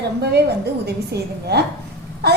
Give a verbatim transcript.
ரொம்பவே வந்து உதவி செய்யுதுங்க.